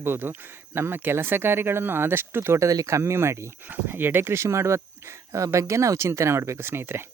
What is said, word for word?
ಬಹುದು ನಮ್ಮ ಕೆಲಸ ಕಾರ್ಯಗಳನ್ನು ಆದಷ್ಟು ತೋಟದಲ್ಲಿ ಕಮ್ಮಿ ಮಾಡಿ ಎಡೆ ಕೃಷಿ ಮಾಡುವ ಬಗ್ಗೆ ನಾವು ಚಿಂತನೆ ಮಾಡಬೇಕು ಸ್ನೇಹಿತರೆ.